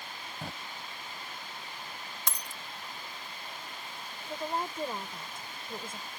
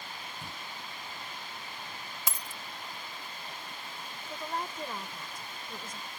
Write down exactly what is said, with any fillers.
For the lad did all that, but it was a